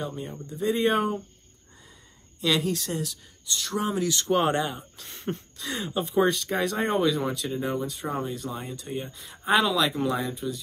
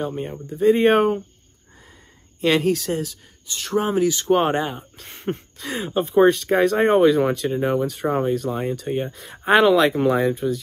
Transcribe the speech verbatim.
help me out with the video. And he says, Stromedy squad out. Of course, guys, I always want you to know when Stromedy's lying to you. I don't like him lying to us.